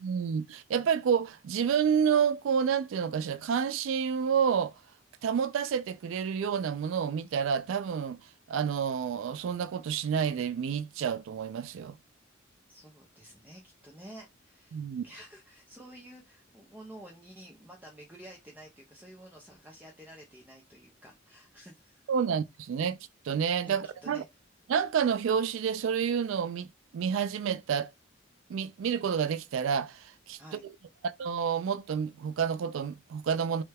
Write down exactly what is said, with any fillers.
うん、やっぱりこう自分のこうなんていうのかしら関心を保たせてくれるようなものを見たら多分あのそんなことしないで見入っちゃうと思いますよ。そうですね、きっとね。うん、そういうものにまだ巡り合えてないというか、そういうものを探し当てられていないというか、そうなんですね、きっとね。ね、だからなんきっとね。なんかの表紙でそういうのを見、見始めた、見、見ることができたら、きっとはい。あのもっと他のこと、他のもの